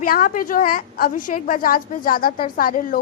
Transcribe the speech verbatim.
यहाँ पे जो है अभिषेक बजाज पे ज़्यादातर सारे लोग